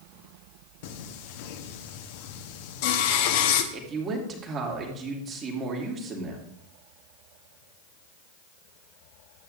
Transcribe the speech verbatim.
If you went to college, you'd see more use in them.